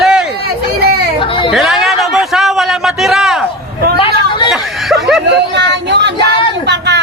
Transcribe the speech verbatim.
Kailangan ubos ha, walang matira.